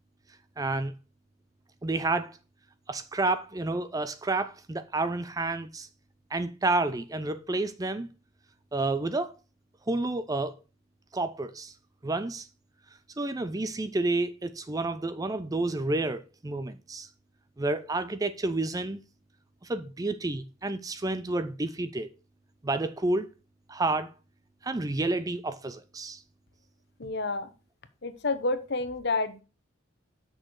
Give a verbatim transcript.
And they had a scrap you know uh, scrapped the iron hands entirely and replaced them uh, with a hollow uh, coppers once. So you know we see today it's one of the one of those rare moments where architecture vision of a beauty and strength were defeated by the cold, hard, and reality of physics. Yeah, it's a good thing that